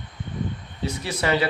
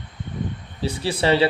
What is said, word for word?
इसकी संयोजक